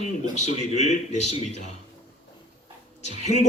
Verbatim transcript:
목소리를 냈습니다. 자, 행복